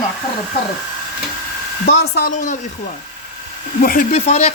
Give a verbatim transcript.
قرب قرب. بارسلونة الإخوان محبي فريق